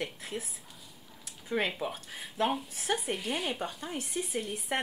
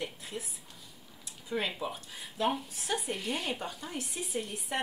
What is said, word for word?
protectrice, peu importe. Donc, ça, c'est bien important ici, c'est les